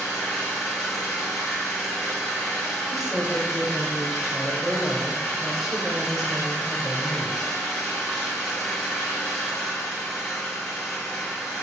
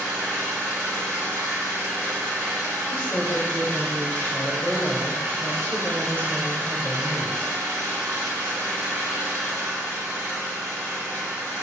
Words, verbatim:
He said that he would never reach Charlotte or Lowood until Sir Willoughby's name had been used.